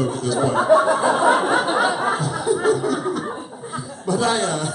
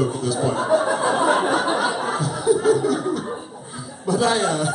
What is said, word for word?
at this point. But I, uh...